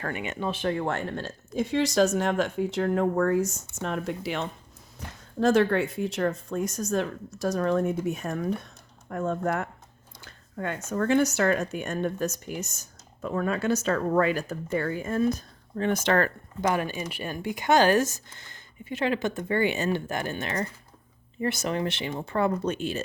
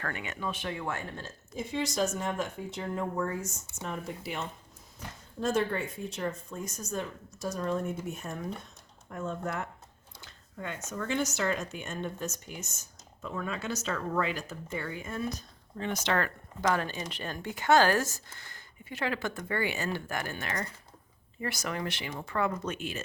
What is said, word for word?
turning it, and I'll show you why in a minute. If yours doesn't have that feature, no worries, it's not a big deal. Another great feature of fleece is that it doesn't really need to be hemmed. I love that. Okay, so we're going to start at the end of this piece, but we're not going to start right at the very end. We're going to start about an inch in, because if you try to put the very end of that in there, your sewing machine will probably eat it.